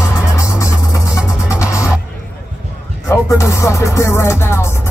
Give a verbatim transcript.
Open the fucking pit right now.